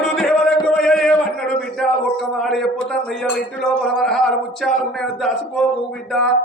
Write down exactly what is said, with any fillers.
ఒక్క మాట ఎప్పుతాను ఇంటిలో పలవరహాలు ముత్యాలు నేను దాచుకోకు బిడ్డ